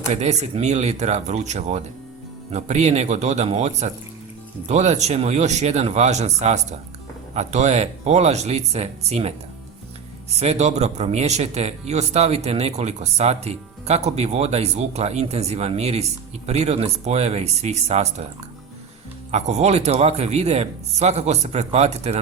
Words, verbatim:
pedeset mililitara vruće vode. No prije nego dodamo ocat, dodat ćemo još jedan važan sastojak, a to je pola žlice cimeta. Sve dobro promiješajte i ostavite nekoliko sati kako bi voda izvukla intenzivan miris i prirodne spojeve iz svih sastojaka. Ako volite ovakve videe, svakako se pretplatite na